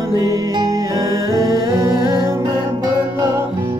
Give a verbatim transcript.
me.